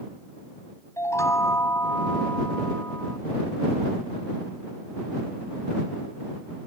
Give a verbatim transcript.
(no speech)